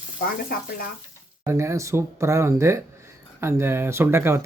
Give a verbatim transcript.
வாங்க சாப்பிட்லாம். பாருங்க, சூப்பராக வந்து அந்த சுண்டைக்காய்